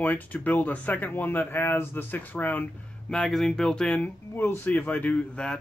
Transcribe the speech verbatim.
point to build a second one that has the six round magazine built in. We'll see if I do that